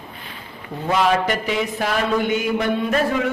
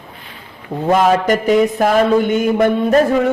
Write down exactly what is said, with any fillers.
वाटते सानुली मंद झुळू